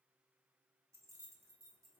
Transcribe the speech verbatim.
(no speech)